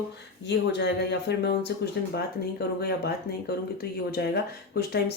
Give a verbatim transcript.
ये हो जाएगा, या फिर मैं उनसे कुछ दिन बात नहीं करूँगा या बात नहीं करूँगी तो ये हो जाएगा, कुछ टाइम